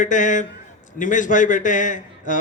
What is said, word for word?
बैठे हैं, निमेश भाई बैठे हैं,